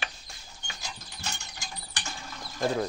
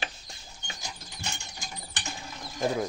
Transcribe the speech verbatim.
Pedro,